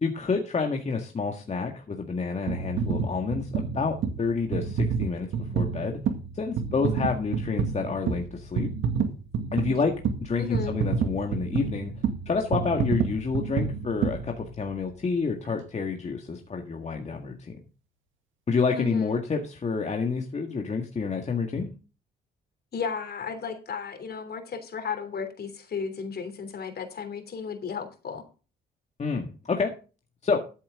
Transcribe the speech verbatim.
You could try making a small snack with a banana and a handful of almonds about thirty to sixty minutes before bed, since both have nutrients that are linked to sleep. And if you like drinking Mm-hmm. something that's warm in the evening, try to swap out your usual drink for a cup of chamomile tea or tart terry juice as part of your wind down routine. Would you like any more Mm-hmm. tips for adding these foods or drinks to your nighttime routine? Yeah, I'd like that. You know, more tips for how to work these foods and drinks into my bedtime routine would be helpful. Hmm. Okay. So